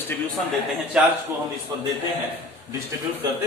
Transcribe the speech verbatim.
Distribution देते हैं, charge को हम इस पर देते हैं, डिस्ट्रीब्यूट करते हैं।